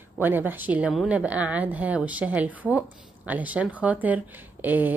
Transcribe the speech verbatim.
وانا بحشي الليمونة بقعدها وشها لفوق علشان خاطر